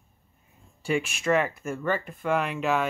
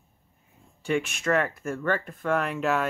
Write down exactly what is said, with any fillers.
to extract the rectifying dye